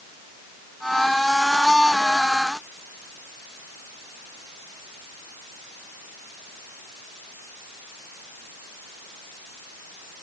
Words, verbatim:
(no speech)